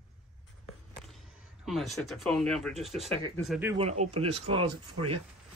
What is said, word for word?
I'm going to set the phone down for just a second because I do want to open this closet for you.